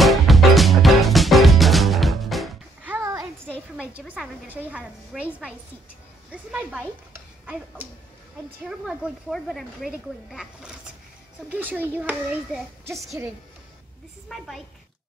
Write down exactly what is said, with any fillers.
Hello, and today for my gym assignment, I'm going to show you how to raise my seat. This is my bike. I've, I'm terrible at going forward, but I'm great at going backwards. So I'm going to show you how to raise the, just kidding. This is my bike.